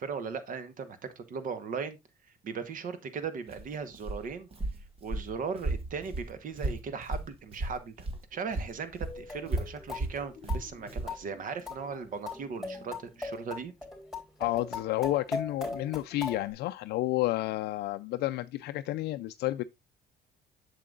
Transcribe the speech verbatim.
فكرة ولا لا، ان انت محتاج تطلبها اونلاين. بيبقى فيه شورت كده بيبقى ليها الزرارين، والزرار التاني بيبقى فيه زي كده حبل، مش حبل، شبه الحزام كده بتقفله، بيبقى شكله شيك قوي بس مكانه حزام. عارف نوع البناطيل والشورت الشرطه دي؟ اه ده هو اكنه منه فيه يعني، صح؟ اللي هو بدل ما تجيب حاجة تانية الستايل